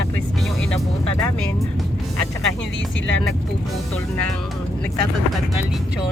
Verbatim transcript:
Crispy yung inabutan namin. At saka hindi sila nagpuputol ng, nagtatagtag ng lechon.